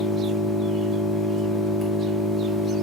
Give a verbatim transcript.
(no speech)